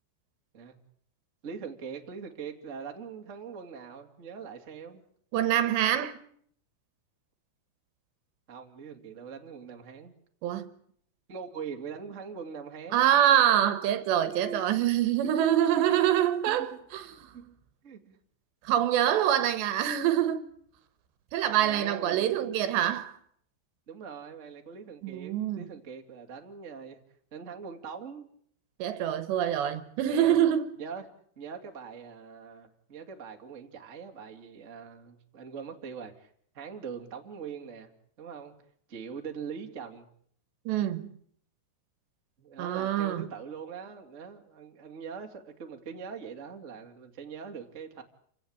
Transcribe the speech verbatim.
Nè, Lý Thường Kiệt, Lý Thường Kiệt là đánh thắng quân nào? Nhớ lại xem. Quân Nam Hán. Không, Lý Thường Kiệt đâu có đánh quân Nam Hán. Ủa? Ngô Quyền mới đánh thắng quân Nam Hán. À, chết rồi, chết rồi. Không nhớ luôn anh ạ. Thế là bài này là của Lý Thường Kiệt hả? Đúng rồi, bài này của Lý Thường Kiệt. Ừ. Lý Thường Kiệt là đánh đánh thắng quân Tống. Chết rồi, thua rồi. Nhớ nhớ cái bài nhớ cái bài của Nguyễn Trãi á, bài gì à, anh quên mất tiêu rồi. Hán Đường Tống Nguyên nè, đúng không? Triệu Đinh Lý Trần. Ừ. Đó là theo thứ tự luôn á. Đó, anh, anh nhớ cứ mình cứ nhớ vậy đó là mình sẽ nhớ được cái thật